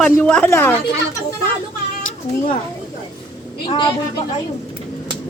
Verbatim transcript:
paniwala. Pag nanalo ka. Oo nga. Habol pa kayo.